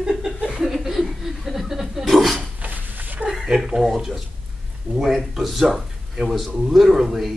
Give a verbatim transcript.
It all just went berserk. It was literally